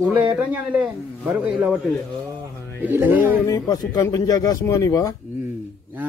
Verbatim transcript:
Ule tanya nih Len, baru ke Ilawati. Oh, ini pasukan penjaga semua nih, Pak. Hmm.